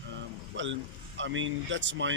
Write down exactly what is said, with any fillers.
Um, well, I mean, that's my